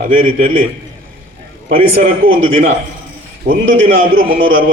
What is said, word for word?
ಅದೇ ರೀತಿಯಲ್ಲಿ ಪರಿಸರಕ್ಕೂ ಒಂದು ದಿನ ಒಂದು ದಿನ ಆದರೂ ಮುನ್ನೂರ ಅರವತ್ತು